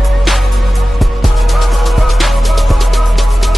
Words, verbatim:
(no speech)